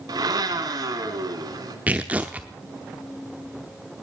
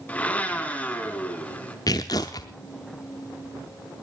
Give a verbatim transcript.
(no speech)